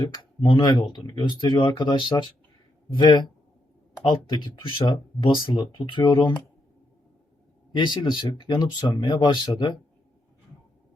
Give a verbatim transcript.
manuel olduğunu gösteriyor arkadaşlar. Ve alttaki tuşa basılı tutuyorum. Yeşil ışık yanıp sönmeye başladı.